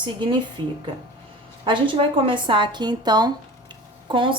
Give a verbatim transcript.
significa. A gente vai começar aqui, então, com